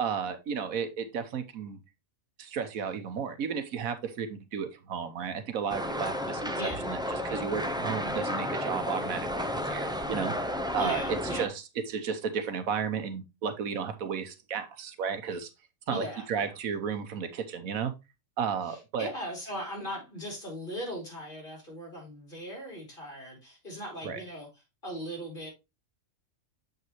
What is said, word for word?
uh, you know, it, it definitely can stress you out even more, even if you have the freedom to do it from home, right? I think a lot of people have a misconception that just because you work from home it doesn't make the job automatically easier. You know, uh, it's just it's a, just a different environment, and luckily you don't have to waste gas, right? Because it's not like you Yeah. drive to your room from the kitchen, you know. Uh, but Yeah, so I'm not just a little tired after work. I'm very tired. It's not like, you right, know, a little bit.